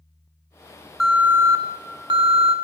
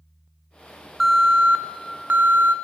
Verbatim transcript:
(no speech)